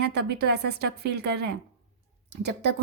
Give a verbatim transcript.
हैं तभी तो ऐसा स्टक फील कर रहे हैं। जब तक